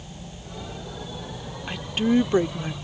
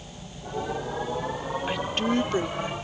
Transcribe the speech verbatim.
I do break my